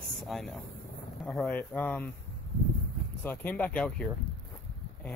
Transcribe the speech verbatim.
I know. All right, um, so I came back out here